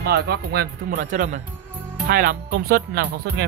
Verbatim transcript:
Mời các bạn cùng em thử thức một đoạn chất âm này. Hay lắm, công suất làm công suất nghe